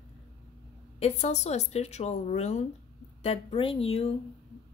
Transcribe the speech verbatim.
It's also a spiritual rune that brings you